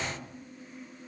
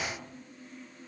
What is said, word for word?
(no speech)